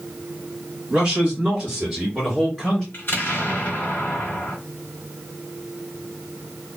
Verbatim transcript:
Russia's not a city, but a whole country.